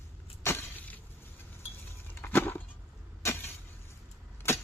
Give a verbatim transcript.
(no speech)